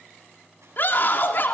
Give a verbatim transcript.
Oh, God!